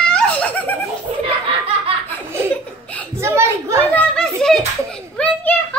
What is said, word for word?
Somebody go.